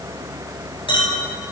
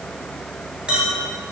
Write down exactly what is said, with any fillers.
(no speech)